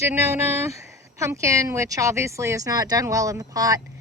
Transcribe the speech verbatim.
Denona pumpkin, which obviously is not done well in the pot.